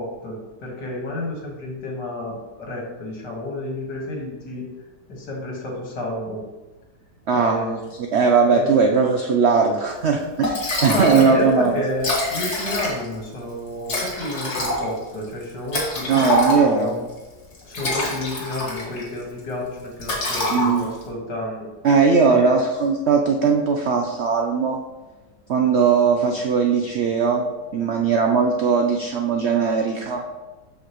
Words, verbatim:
perché rimanendo sempre in tema rap, diciamo, uno dei miei preferiti è sempre stato Salmo. Ah, sì, eh vabbè, tu vai proprio sull'hard. Ah, no, no, no. Perché gli ultimi album sono sempre molto pop, cioè ci sono molti no, no. sono molti gli ultimi album, quelli che non mi piacciono e che non sto mm. ascoltando. Eh, io l'ho ascoltato tempo fa Salmo, quando facevo il liceo, in maniera molto, diciamo, generica.